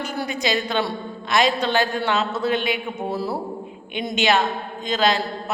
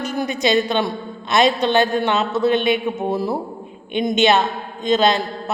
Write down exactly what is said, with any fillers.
ഇതിൻ്റെ ചരിത്രം ആയിരത്തി തൊള്ളായിരത്തി നാൽപ്പതുകളിലേക്ക് പോകുന്നു. India, Iran,